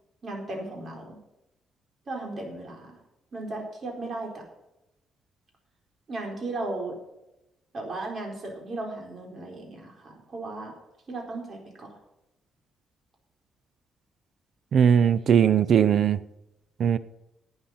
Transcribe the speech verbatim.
งานเต็มของเราที่เราทำเต็มเวลามันจะเทียบไม่ได้กับงานที่เราแบบว่างานเสริมที่เราหาเงินอะไรอย่างเงี้ยค่ะเพราะว่าที่เราตั้งใจไปก่อนอืมจริงจริงอืม